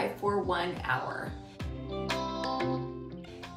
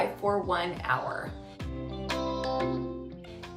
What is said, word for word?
for one hour.